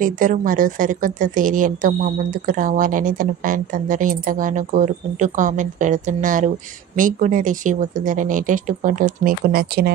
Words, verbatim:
ఇద్దరూ మరోసారి కొత్త సీరియల్తో మా ముందుకు రావాలని తన ఫ్యాన్స్ అందరూ ఎంతగానో కోరుకుంటూ కామెంట్స్ పెడుతున్నారు. మీకు కూడా రిషి వసుంధర లేటెస్ట్ ఫొటోస్ మీకు నచ్చిన